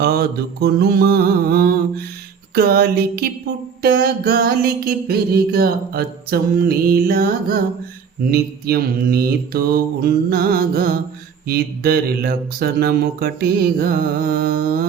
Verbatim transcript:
ఆదుకొనుమా. గాలికి పుట్ట గాలికి పెరిగా అచ్చం నీలాగా నిత్యం నీతో ఉన్నాగా ఇద్దరి లక్షణమొకటేగా.